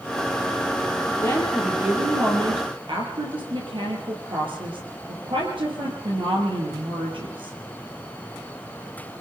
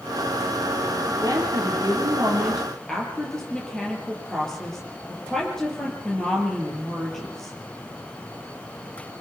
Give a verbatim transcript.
Then, at a given moment, after this mechanical process, a quite different phenomenon emerges.